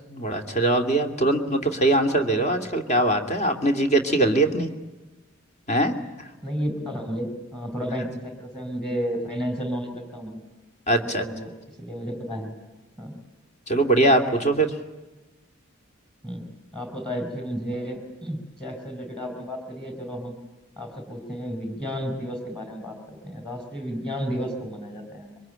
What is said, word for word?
बड़ा अच्छा जवाब दिया तुरंत, मतलब सही आंसर दे रहे हो आजकल, क्या बात है, आपने जी की अच्छी कर ली अपनी। हैं? नहीं ये पता था मुझे। हाँ, थोड़ा बैंक सेक्टर से मुझे फाइनेंशियल नॉलेज रखता हूँ मैं। अच्छा अच्छा। तो इसलिए मुझे पता है। हाँ। चलो बढ़िया, आप पूछो फिर। हम्म आप बताए फिर मुझे। चेक से रिलेटेड आपने बात करी है, चलो हम आपसे पूछते हैं, विज्ञान दिवस के बारे में बात करते हैं। राष्ट्रीय विज्ञान दिवस कब मनाया जाता है हमारे